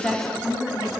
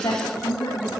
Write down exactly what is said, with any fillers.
that